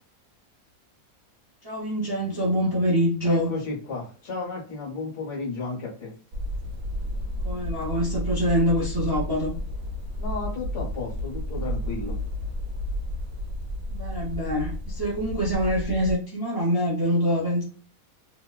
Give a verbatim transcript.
Ciao Vincenzo, buon pomeriggio. Eccoci qua. Ciao Martina, buon pomeriggio anche a te. Come va? Come sta procedendo questo sabato? No, tutto a posto, tutto tranquillo. Bene, bene. Visto che comunque siamo nel fine settimana, a me è venuto da pensare.